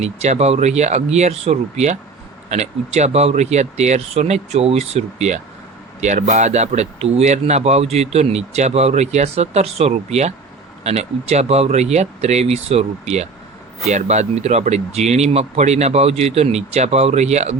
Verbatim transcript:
નીચા ભાવ રહ્યા અગિયારસો રૂપિયા અને ઊંચા ભાવ રહ્યા તેરસો ને ચોવીસ રૂપિયા। ત્યારબાદ આપણે તુવેરના ભાવ જોઈએ તો નીચા ભાવ રહ્યા સત્તરસો રૂપિયા અને ઊંચા ભાવ રહ્યા ત્રેવીસો રૂપિયા। ત્યારબાદ મિત્રો આપણે ઝીણી મગફળીના ભાવ જોઈએ તો નીચા ભાવ રહ્યા